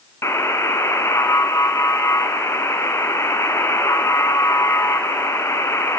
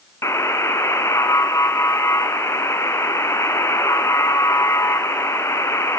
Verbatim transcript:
(no speech)